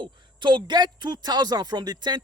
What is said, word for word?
to get two thousand from the ten